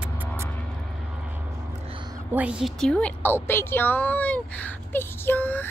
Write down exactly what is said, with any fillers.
What are you doing? Oh, Big Yawn! Big Yawn!